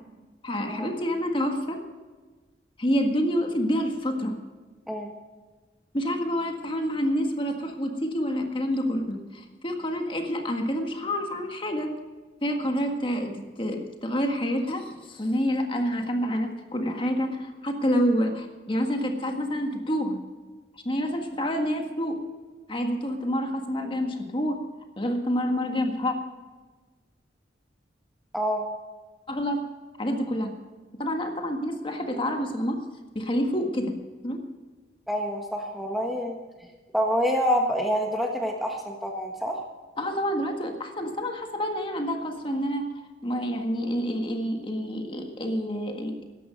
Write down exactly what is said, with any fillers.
ح حبيبتي لمّا توفى، هي الدنيا وقفت بيها لفترة. آه. مش عارفة بقى ولا تتعامل مع الناس ولا تروح وتيجي ولا الكلام ده كله، فهي قررت قالت لأ أنا كده مش هاعرف أعمل حاجة، فهي قررت ت ت تغيّر حياتها، وإن هي لأ أنا هاعتمد على نفسي في كل حاجة، حتى لو يعني مثلًا كانت ساعات مثلًا تتوه، عشان هي مثلًا مش متعودة إن هي تسوق، عادي تُهت مرة خلاص المرة الجاية مش هاتوه، غلطت مرة المرة الجاية مش آه. هاغلط، الحاجات دي كلها. طبعًا لأ طبعًا في ناس الواحد بيتعرّض لصدمات بيخلّيه يفوق كده، فاهمة؟ أيوه صح والله. طب وهي ب يعني دلوقتي بقت أحسن طبعًا صح؟ آه طبعًا دلوقتي بقت أحسن، بس طبعًا حاسة بقى إن هي عندها كسرة إن أنا ما يعني ال ال ال ال ال ال